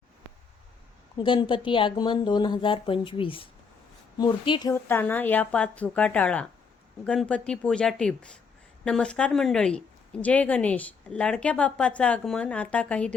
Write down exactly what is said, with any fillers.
गणपती आगमन दोन हजार पंचवीस. मूर्ती ठेवताना या पाच चुका टाळा. गणपती पूजा टिप्स. नमस्कार मंडळी, जय गणेश. लाडक्या बाप्पाचं आगमन आता काही